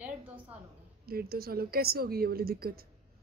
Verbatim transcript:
डेढ़ दो साल हो गए। डेढ़ दो साल हो, कैसे होगी ये वाली दिक्कत?